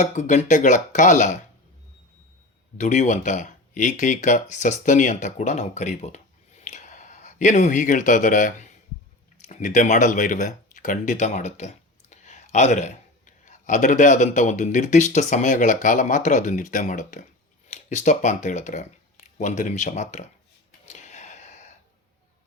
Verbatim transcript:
ನಾಲ್ಕು ಗಂಟೆಗಳ ಕಾಲ ದುಡಿಯುವಂಥ ಏಕೈಕ ಸಸ್ತನಿ ಅಂತ ಕೂಡ ನಾವು ಕರೀಬೋದು. ಏನು ಹೀಗೆ ಹೇಳ್ತಾ ಇದ್ದಾರೆ, ನಿದ್ದೆ ಮಾಡಲ್ವ ಇರುವೆ? ಖಂಡಿತ ಮಾಡುತ್ತೆ. ಆದರೆ ಅದರದೇ ಆದಂಥ ಒಂದು ನಿರ್ದಿಷ್ಟ ಸಮಯಗಳ ಕಾಲ ಮಾತ್ರ ಅದು ನಿದ್ದೆ ಮಾಡುತ್ತೆ. ಎಷ್ಟಪ್ಪ ಅಂತ ಹೇಳಿದ್ರೆ ಒಂದು ನಿಮಿಷ ಮಾತ್ರ.